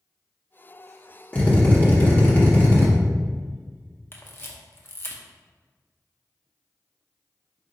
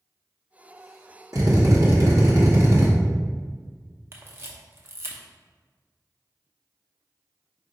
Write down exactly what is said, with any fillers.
(no speech)